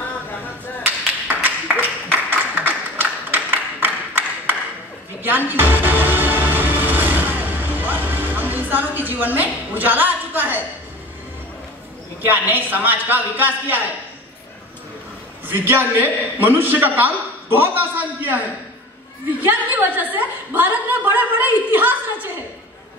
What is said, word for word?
विज्ञान की और हम इंसानों के जीवन में उजाला आ चुका है। विज्ञान ने समाज का विकास किया है। विज्ञान ने मनुष्य का काम बहुत आसान किया है। विज्ञान की वजह से भारत ने बड़े बड़े इतिहास रचे हैं।